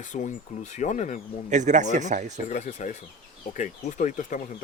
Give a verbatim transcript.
su inclusión en el mundo. Es gracias moderno, a eso. Es gracias a eso. Ok, justo ahorita estamos en